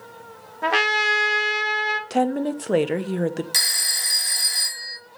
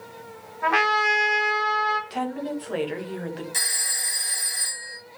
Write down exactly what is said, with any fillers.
Ten minutes later, he heard the